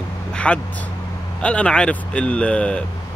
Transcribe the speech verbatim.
لحد قال انا عارف